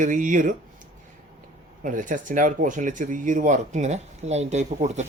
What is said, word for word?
ചെറിയൊരു ചെസ്റ്റിൻ്റെ ആ ഒരു പോർഷനിൽ ചെറിയൊരു വർക്ക് ഇങ്ങനെ ലൈൻ ടൈപ്പ് കൊടുത്തിട്ടുണ്ട്.